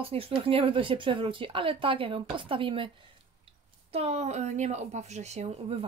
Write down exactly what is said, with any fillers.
mocniej szturchniemy, to się przewróci, ale tak jak ją postawimy, to nie ma obaw, że się wywali.